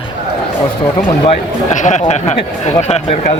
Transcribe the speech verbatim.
खस्थ'थ' मोनबाय अखा देरखाजों